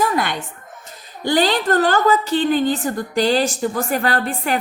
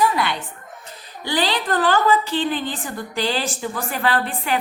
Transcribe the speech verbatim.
Lendo logo aqui no início do texto, você vai observar